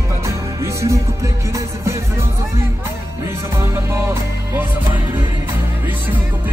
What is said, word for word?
Wie is er ook een plekje reserveerd voor onze vriend? Wie is er aan de bal? Was er maar druk? Wie is er ook een plekje